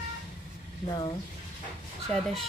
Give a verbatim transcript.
Now share the